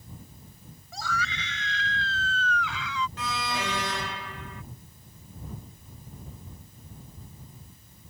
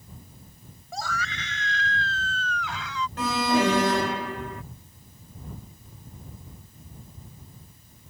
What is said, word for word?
(no speech)